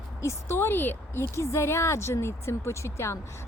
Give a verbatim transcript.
історії, які заряджені цим почуттям.